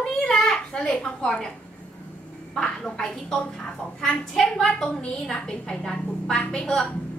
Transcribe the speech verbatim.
นี่แหละสเลดพังพรเนี่ยปะลงไปที่ต้นขาของท่านเช่นว่าตรงนี้นะเป็นไข่ดานปุดปากไปเถอะ